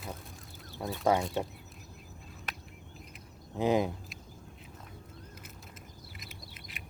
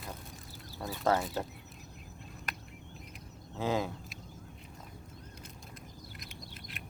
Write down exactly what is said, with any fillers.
ครับมันต่างจากนี่